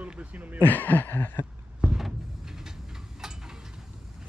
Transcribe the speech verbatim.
Los vecinos míos.